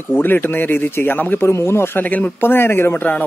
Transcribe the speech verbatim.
കൂടുതൽ കിട്ടുന്ന രീതിയിൽ ചെയ്യാം. നമുക്കിപ്പോൾ ഒരു മൂന്ന് വർഷം അല്ലെങ്കിൽ മുപ്പതിനായിരം കിലോമീറ്റർ ആണ്